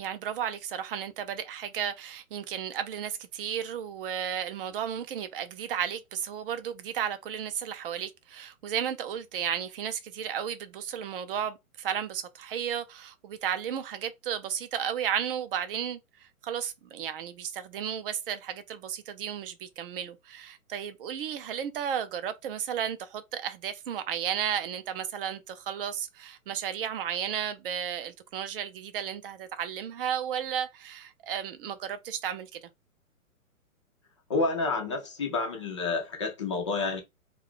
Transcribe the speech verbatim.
يعني برافو عليك صراحة إن أنت بادئ حاجة يمكن قبل ناس كتير، والموضوع ممكن يبقى جديد عليك بس هو برضه جديد على كل الناس اللي حواليك. وزي ما أنت قُلت يعني في ناس كتير أوي بتبُص للموضوع فعلًا بسطحية، وبيتعلموا حاجات بسيطة أوي عنه وبعدين خلاص يعني بيستخدموا بس الحاجات البسيطة دي ومش بيكمّلوا. طيب قُل لي هل أنت جرّبت مثلًا تحط أهداف معيّنة إن أنت مثلًا تخلّص مشاريع معيّنة بالتكنولوجيا الجديدة اللي أنت هتتعلمها والّا آمم ما جرّبتش تعمل كده؟ هو أنا عن نفسي باعمل حاجات للموضوع يعني